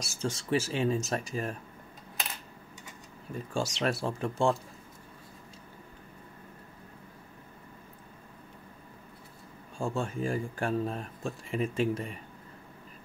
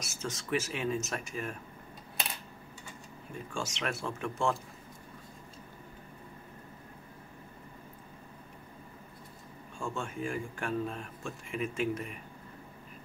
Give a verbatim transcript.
to squeeze in inside here because rest of the board over here you can uh, put anything there.